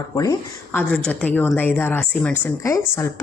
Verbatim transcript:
ಹಾಕ್ಕೊಳ್ಳಿ. ಅದ್ರ ಜೊತೆಗೆ ಒಂದು ಐದಾರು ಹಸಿಮೆಣಸಿನ್ಕಾಯಿ, ಸ್ವಲ್ಪ